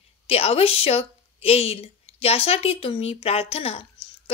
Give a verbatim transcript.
ते आवश्यक येईल यासाठी तुम्ही प्रार्थना